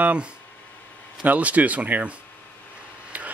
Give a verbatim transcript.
Um, now let's do this one here.